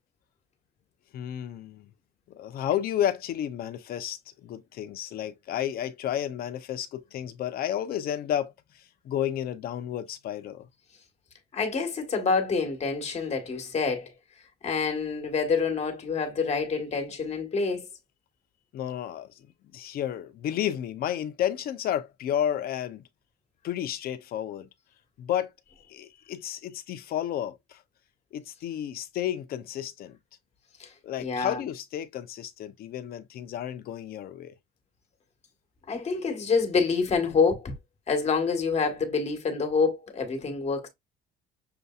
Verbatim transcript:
Hmm. How do you actually manifest good things? Like I, I try and manifest good things, but I always end up going in a downward spiral. I guess it's about the intention that you set and whether or not you have the right intention in place. No, no, no. Here, believe me, my intentions are pure and pretty straightforward. But i- it's it's the follow up. It's the staying consistent. Like how do Yeah, you stay consistent even when things aren't going your way? I think it's just belief and hope. As long as you have the belief and the hope, everything works.